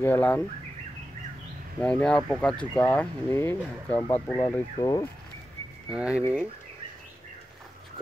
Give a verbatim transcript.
Gelan. Nah ini alpukat juga, ini harga empat puluhan ribu. Nah ini